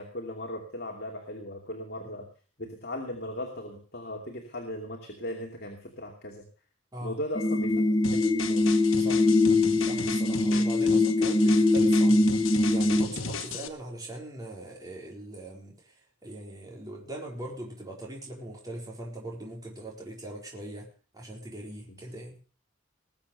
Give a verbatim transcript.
كل مرة بتلعب لعبة حلوة، كل مرة بتتعلم من غلطة غلطتها، تيجي تحلل الماتش تلاقي ان انت كان المفروض تلعب كذا. اه الموضوع ده اصلا بيفهم. صح صح الصراحة. وبعدين أصلا كمان بتختلف عن يعني ماتش ماتش فعلا، علشان آه، ال آم، يعني اللي قدامك برضو بتبقى طريقة لعبه مختلفة، فأنت برضو ممكن تغير طريقة لعبك شوية عشان تجاريه كده يعني.